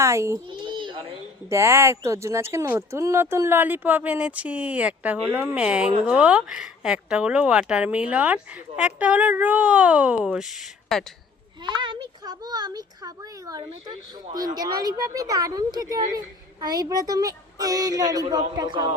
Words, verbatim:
দেখ তোর জন্য আজকে নতুন নতুন ললিপপ এনেছি। একটা হলো ম্যাঙ্গো, একটা হলো ওয়াটারমেলন, একটা হলো রোজ। হ্যাঁ আমি খাবো, আমি খাবো। এই গরমে তো তিনটে ললিপপই দারুণ খেতে হবে। আমি প্রথমে এই ললিপপটা খাবো।